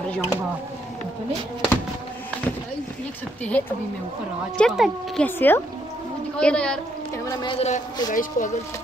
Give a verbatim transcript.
मर जाऊंगा। देख सकते हैं अभी मैं ऊपर आ चुका हूं। कैसे हो? वो दिखाओ यार कैमरा मैन जरा गाइस को अगर